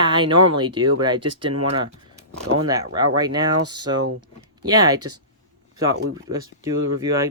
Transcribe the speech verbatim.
I normally do, but I just didn't want to go on that route right now, so yeah, I just thought we would just do a review. I